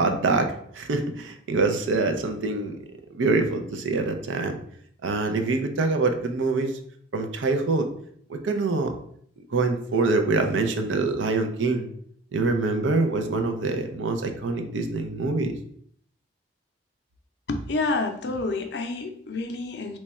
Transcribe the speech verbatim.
hot dog. It was uh, something beautiful to see at that time. And if you could talk about good movies from childhood, we cannot going further without mention the Lion King. Do you remember? It was one of the most iconic Disney movies. Yeah, totally. I really enjoy